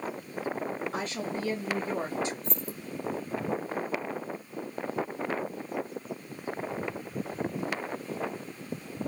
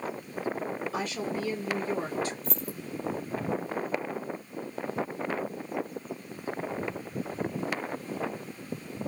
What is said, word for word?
I shall be in New York.